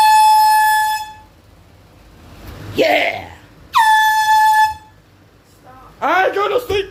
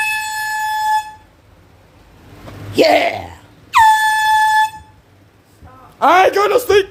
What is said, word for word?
Yeah! Stop. I got a stick!